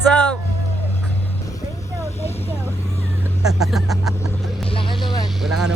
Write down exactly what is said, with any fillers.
What's up? Thank you, thank you. Walang ano man. Walang ano